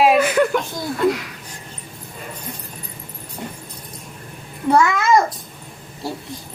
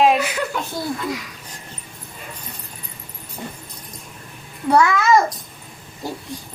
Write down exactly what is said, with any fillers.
Wow!